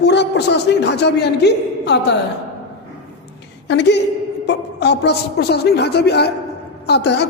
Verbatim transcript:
पूरा प्रशासनिक ढांचा भी यानी कि आता है, यानी कि प्रशासनिक ढांचा भी आता है।